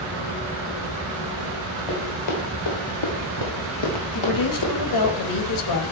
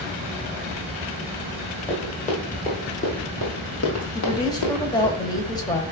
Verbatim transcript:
He produced from the belt beneath his butt